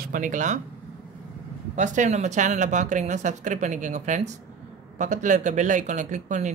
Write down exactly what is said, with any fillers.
பண்ணிக்கலாம். First time நம்ம சேனலை பார்க்குறீங்கன்னா சப்ஸ்கிரைப் பண்ணிக்கோங்க ஃப்ரெண்ட்ஸ். பக்கத்தில் இருக்க பெல் ஐக்கானை கிளிக் பண்ணி